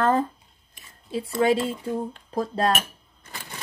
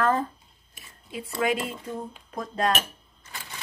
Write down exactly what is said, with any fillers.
Now it's ready to put the